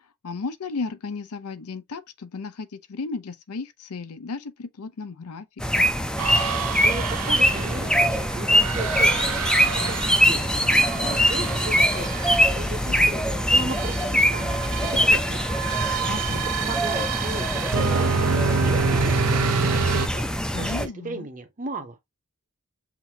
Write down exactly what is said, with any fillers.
А можно ли организовать день так, чтобы находить время для своих целей, даже при плотном графике? Ну, подходы к этому разные. Небольшая цель превращается в большую цель. А цель чаще возникает, ну, она просто подвижная. Ага. Помогает привыкнуть к этому процессу. Бывает, времени мало.